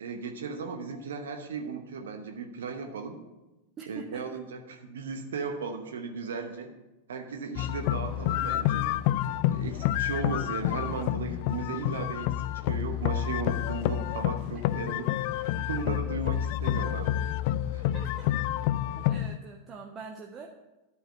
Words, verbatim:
E, geçeriz ama bizimkiler her şeyi unutuyor bence. Bir plan yapalım. E, ne alınacak bir liste yapalım şöyle güzelce. Herkese işleri dağıtalım bence. E, eksik bir şey olmasın yani. Her mantığına gittiğimizde illa bir eksik çıkıyor. Yok maşayı unuttum, yok tabak yok dedim. Bunları duymak istemiyorlar. Evet, evet tamam bence de.